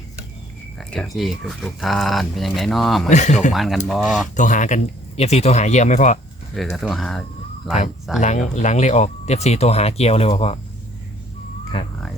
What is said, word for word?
เอฟซีทุกทุกท่านเป็นยังไงน้อมาโชคมันกันบ่โทรหากันเอฟซีโทรหาเยอะไหมพ่อเออโทรหาหลายสายหลังหลังเลยออกเอฟซีโทรหาเกียวเลยว่ะพ่อครับ